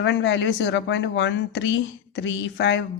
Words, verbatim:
seven value zero point one three three five